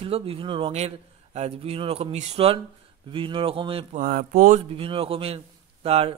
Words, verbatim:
ছিল, বিভিন্ন রঙের বিভিন্ন রকম মিশ্রণ, বিভিন্ন রকমের পোজ, বিভিন্ন রকমের তার